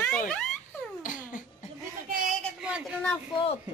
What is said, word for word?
Lebih tuh kayak ketemuan na foto.